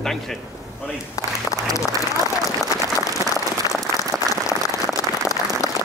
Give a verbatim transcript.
Danke. Ollie.